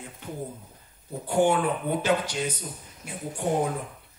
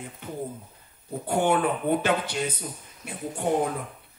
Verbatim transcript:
Yephuma ukholwa uta kuJesu ngekukholwa